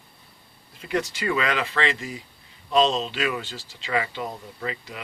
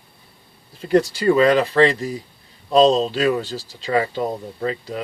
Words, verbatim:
if it gets too wet, I'm afraid the all it'll do is just attract all the brake dust.